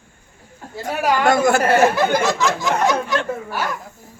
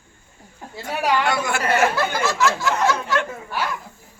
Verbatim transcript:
என்னடா